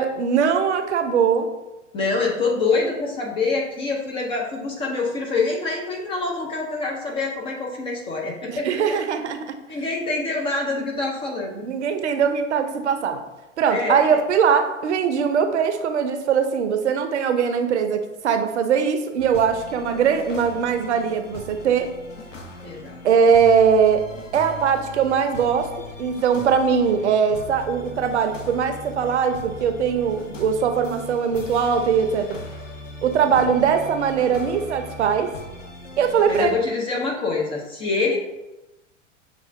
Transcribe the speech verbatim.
Não acabou. Não, eu tô doida pra saber aqui. Eu fui levar, fui buscar meu filho. Falei, entra, entra, entra logo no carro que eu quero saber como é que é o fim da história. Ninguém entendeu nada do que eu tava falando. Ninguém entendeu o que tava que se passava. Pronto, é. Aí eu fui lá, vendi o meu peixe, como eu disse, falei assim, você não tem alguém na empresa que saiba fazer isso, e eu acho que é uma, grande, uma mais-valia para você ter. É, é a parte que eu mais gosto, então para mim, é essa, o, o trabalho, por mais que você fale, ah, porque eu tenho, a sua formação é muito alta e etcétera, o trabalho dessa maneira me satisfaz. E eu falei para ele... Eu vou te dizer uma coisa, se ele